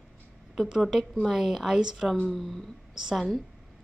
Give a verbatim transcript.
to protect my eyes from sun.